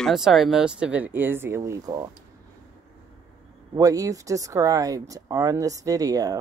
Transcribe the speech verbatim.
I'm sorry, most of it is illegal. What you've described on this video